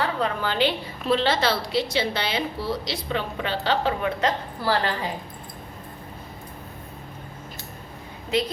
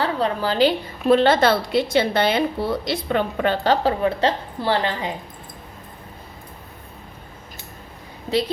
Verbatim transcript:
वर्मा ने मुल्ला दाऊद के चंदायन को इस परंपरा का प्रवर्तक माना है। देखिए